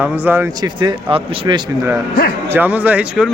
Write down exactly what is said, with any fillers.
Camızların çifti altmış beş bin lira. Camızda hiç görmedim.